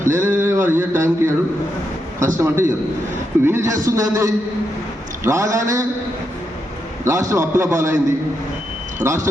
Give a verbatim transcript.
లేని వారు ఇయర్ టైంకి ఇయ్యడు, కష్టం అంటే ఇయ్యరు. వీళ్ళు చేస్తుంది ఏంది, రాగానే రాష్ట్రం అప్పుల పాలైంది, రాష్ట్రం